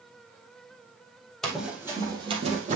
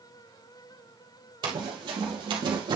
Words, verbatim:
(no speech)